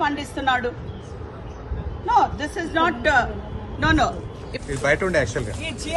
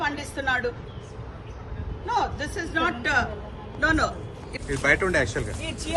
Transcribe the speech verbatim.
పండిస్తున్నాడు. No, this is not. Uh, no, no.